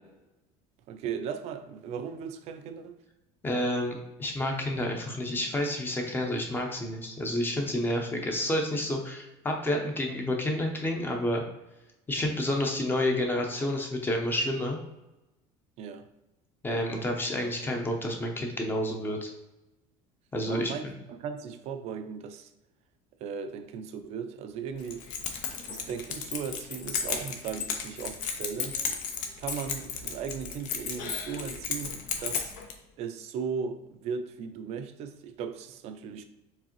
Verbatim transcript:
Okay, lass mal, warum willst du keine Kinder? Ähm, ich mag Kinder einfach nicht. Ich weiß nicht, wie ich es erklären soll. Ich mag sie nicht. Also ich finde sie nervig. Es soll jetzt nicht so abwertend gegenüber Kindern klingen, aber ich finde besonders die neue Generation, es wird ja immer schlimmer. Ja. Ähm, und da habe ich eigentlich keinen Bock, dass mein Kind genauso wird. Also Aber ich, meinst du, man kann sich vorbeugen, dass äh, dein Kind so wird? Also irgendwie, dass dein Kind so erziehen, ist auch eine Frage, die ich mich oft stelle. Kann man das eigene Kind irgendwie so erziehen, dass es so wird, wie du möchtest? Ich glaube, es ist natürlich